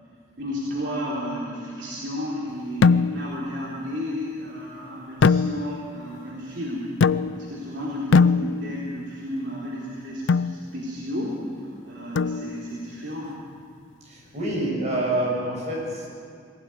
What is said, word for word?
une histoire, une fiction qui est à regarder euh, avec sinon un film. Parce que souvent, je pense que dès que le film a des effets spéciaux, euh, c'est différent. Oui, euh, en fait.